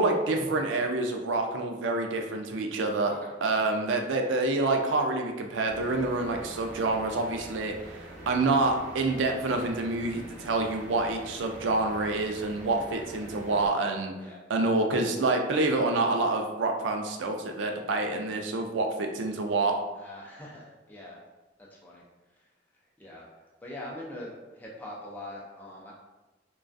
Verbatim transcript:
Like different areas of rock and all very different to each other. Um, they, they, they like can't really be compared. They're in their own like subgenres. Obviously, I'm not in depth enough into music to tell you what each subgenre is and what fits into what and and all. Because like, believe it or not, a lot of rock fans still sit there debating this of what fits into what. Uh, yeah, that's funny. Yeah, but yeah, I'm into hip hop a lot. Um,